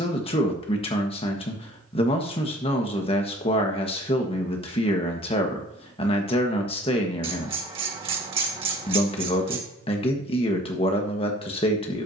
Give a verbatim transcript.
tell the truth," returned Sancho, "the monstrous nose of that squire has filled me with fear and terror, and I dare not stay near him." Don Quixote, and give ear to what I am about to say to you.